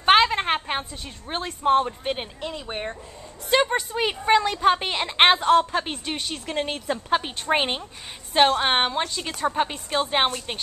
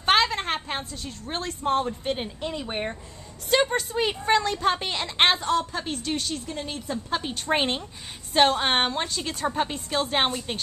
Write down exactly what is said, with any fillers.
Five and a half pounds, so she's really small, would fit in anywhere. Super sweet, friendly puppy, and as all puppies do, she's going to need some puppy training. So um, once she gets her puppy skills down, we think